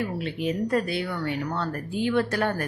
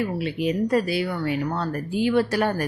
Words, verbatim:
உங்களுக்கு எந்த தெய்வம் வேணுமோ அந்த தீபத்தில் அந்த